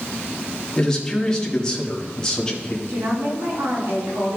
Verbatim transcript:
It is curious to consider in such a case. Do not make my arm ache.